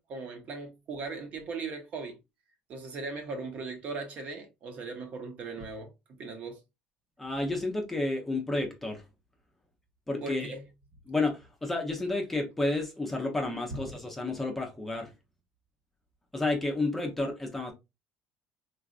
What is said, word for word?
como en plan jugar en tiempo libre, hobby. Entonces, ¿sería mejor un proyector H D o sería mejor un T V nuevo? ¿Qué opinas vos? Ah, yo siento que un proyector. ¿Por Porque, qué? bueno, o sea, yo siento de que puedes usarlo para más cosas, o sea, no solo para jugar. O sea, de que un proyector está